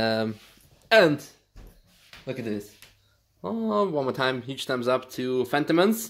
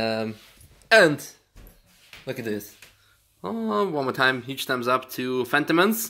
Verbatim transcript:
Um, and look at this. Oh, one more time, huge thumbs up to Phantomans.